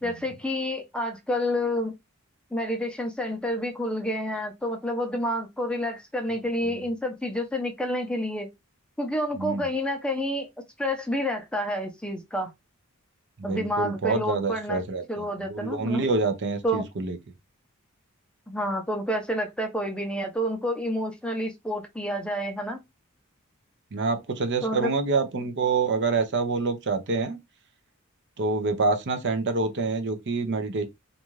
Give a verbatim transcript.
जैसे कि आजकल मेडिटेशन सेंटर भी खुल गए हैं, तो मतलब वो दिमाग को रिलैक्स करने के लिए, इन सब चीजों से निकलने के लिए, क्योंकि उनको हम्म। कहीं ना कहीं स्ट्रेस भी रहता है इस चीज का। बिल्कुल, दिमाग पे बहुत लोड ज्यादा पड़ना स्ट्रेस रहता शुरू हो है, वो जाता है ना लोनली अपना। हो जाते हैं इस तो चीज को लेके। हाँ, तो उनको ऐसे लगता है कोई भी नहीं है, तो उनको इमोशनली सपोर्ट किया जाए, है ना। मैं आपको सजेस्ट तो करूंगा मतलब कि आप उनको, अगर ऐसा वो लोग चाहते हैं, तो विपासना सेंटर होते हैं जो कि मेडिटे